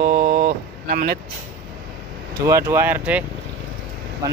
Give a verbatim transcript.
enam menit dua puluh dua R D